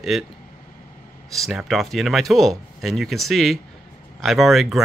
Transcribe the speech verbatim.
it snapped off the end of my tool. And you can see I've already ground